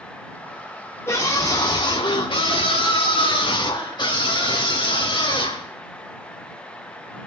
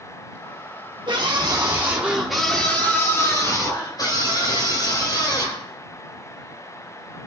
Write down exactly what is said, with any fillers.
(no speech)